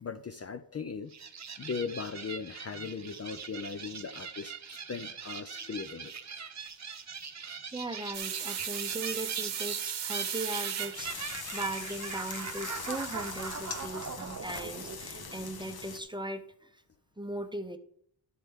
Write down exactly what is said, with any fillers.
But the sad thing is, they bargained heavily without realizing the artist spent hours creating it. Yeah, right. A painting that will take thirty hours gets bargained down to two hundred rupees sometimes, and that destroyed motivation.